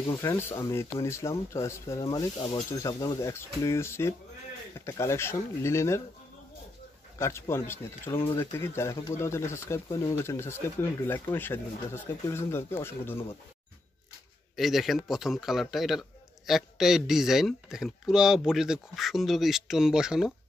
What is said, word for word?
Friends আমি তুহিন ইসলাম choice ফেয়ারের মালিক। আবার চলছে আপনাদের মধ্যে এক্সক্লুসিভ একটা কালেকশন লিলেনের কাটচুপি ওয়ান পিস নিয়ে। তো চলো বন্ধু দেখতে কি যারা এখন পর্যন্ত চ্যানেল সাবস্ক্রাইব করেন অনুরোধ চ্যানেল সাবস্ক্রাইব করুন, লাইক কমেন্ট শেয়ার দিবেন। যারা সাবস্ক্রাইব করেছেন তাদেরকে অসংখ্য ধন্যবাদ। এই দেখেন প্রথম কালারটা, এটার একটাই ডিজাইন দেখেন, পুরো বডিতে খুব সুন্দর করে স্টোন বসানো,